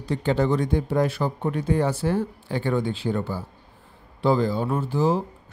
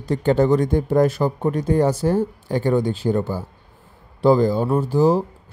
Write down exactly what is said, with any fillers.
প্রত্যেক ক্যাটাগরিতে প্রায় সবকটিতেই আছে একের অধিক শিরোপা। তবে অনূর্ধ্ব